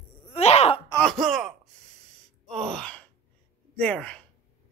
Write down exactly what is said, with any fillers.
Oh, there.